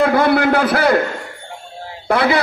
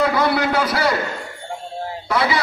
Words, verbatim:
government আছে তাকে